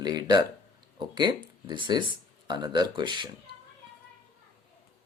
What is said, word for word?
leader? Okay, this is another question.